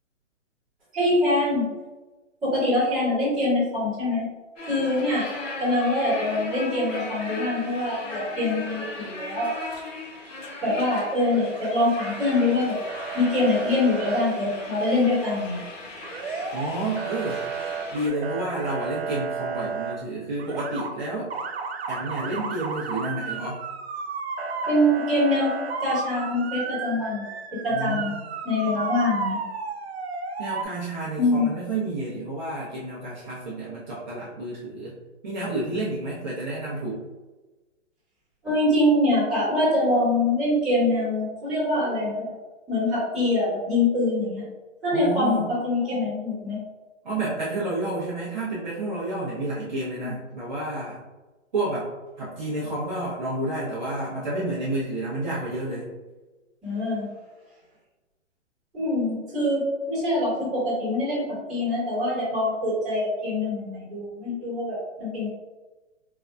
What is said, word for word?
เฮ้ยแทนปกติแล้วแทนน่ะเล่นเกมในคอมใช่ไหมคือเนี่ยกำลังว่าอยากจะเล่นเกมในคอมดูบ้างเพราะว่าเดี๋ยวเกมมันมีอีกแล้วแบบว่าเออเนี่ยจะลองถามเพื่อนดูว่าแบบมีเกมไหนที่เล่นอยู่แล้วบ้างเดี๋ยวเราได้เล่นด้วยกันอ๋อเออดีเลยเพราะว่าเราอะเล่นเกมคอมบ่อยกว่ามือถือคือปกติแล้วแอมเนี่ยเล่นเกมมือถือแนวไหนเหรอเป็นเกมแนวกาชาคอมเพลตประจำวันเป็นประจำในเวลาว่างเนี่ยแนวกาชาในคอมมันไม่ค่อยมีเลยเพราะว่าเกมแนวกาชาส่วนใหญ่มันเจาะตลาดมือถือมีแนวอื่นที่เล่นอีกไหมเผื่อจะแนะนำถูกเอาจริงๆเนี่ยกะว่าจะลองเล่นเกมแนวเขาเรียกว่าอะไรนะเหมือนพับจีอะแบบยิงปืนอย่างเงี้ยถ้าอ๋อในคอมพอจะมีเกมไหนสนุกไหมอ๋อแบบ Battle Royale ใช่ไหมถ้าเป็น Battle Royale เนี่ยมีหลายเกมเลยนะแบบว่าพวกแบบผับจีในคอมก็ลองดูได้แต่ว่ามันจะไม่เหมือนในมือถือนะมันยากกว่าเยอะเลยอ่า อืมคือไม่ใช่หรอกคือปกติไม่ได้เล่นพับจีนะแต่ว่าอยากลองเปิดใจกับเกมแนวใหม่ๆดูไม่รู้ว่าแบบมันเป็นยังไง